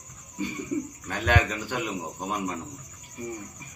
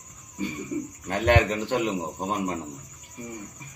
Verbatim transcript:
நல்லா இருக்குன்னு சொல்லுங்க, கமெண்ட் பண்ணுங்க.